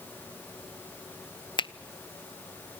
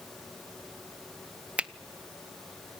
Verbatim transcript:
(no speech)